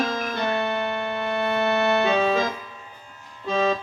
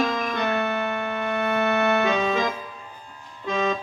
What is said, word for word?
(no speech)